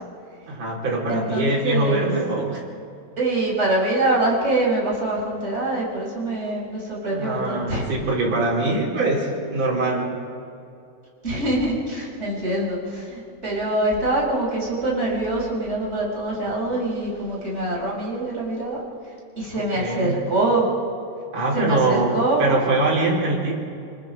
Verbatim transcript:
Ajá, pero para ti es viejo verde o... Y para mí la verdad es que me pasa bastante edad y por eso me, me sorprendió bastante. Ah, sí, porque para mí, pues, normal. Entiendo. Pero estaba como que súper nervioso mirando para todos lados y como que me agarró a mí de la mirada y se Ok. me acercó. Ah, Se me pero, acercó. pero fue valiente el tipo.